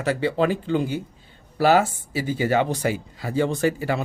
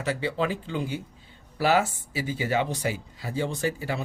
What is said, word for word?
থাকবে অনেক লুঙ্গি প্লাস এদিকে যে আবু সাইদ হাজি আবু সাইদ এটা